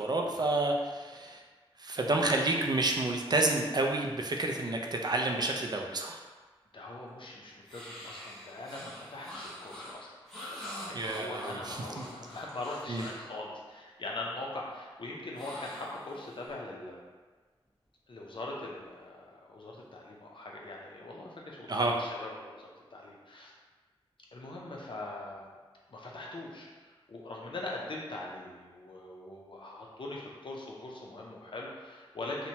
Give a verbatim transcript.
وراك ف فده مخلّيك مش ملتزم أوي بفكرة إنك تتعلّم بشكل دوري، صح؟ ده هو مش مش ملتزم أصلًا، ده أنا ما فتحتش الكورس أصلًا، يعني هو أنا ما ياه! ما ما رُحتش إمم. هناك خالص، يعني أنا الموقع ويمكن هو كان حتى كورس تابع لل لوزارة ال وزارة التعليم أو حاجة يعني والله ما فاكر اسمه وزارة أها. الشباب والّا وزارة التعليم. المهم ف ما فتحتوش، ورغم إن أنا قدّمت عليه و و وحطّوني في الكورس وكورس مهم وحلو، ولكن